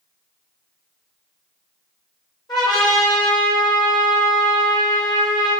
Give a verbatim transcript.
(no speech)